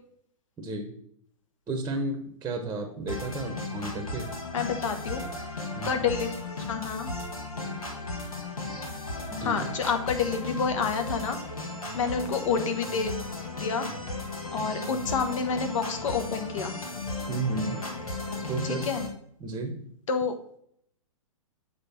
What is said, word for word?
जी। तो उस टाइम क्या था? आप देखा था ऑन करके? मैं बताती हूँ। आपका डिली हाँ, हाँ। हाँ, जो आपका डिलीवरी बॉय आया था ना, मैंने उनको ओटीपी दे दिया और उस सामने मैंने बॉक्स को ओपन किया। हम्म, तो ठीक है। जी। तो